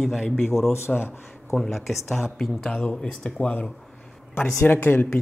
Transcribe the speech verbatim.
y vigorosa con la que está pintado este cuadro. Pareciera que el